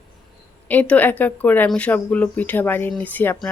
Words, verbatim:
এই তো এক এক করে আমি সবগুলো পিঠা বানিয়ে নিছি। আপনারা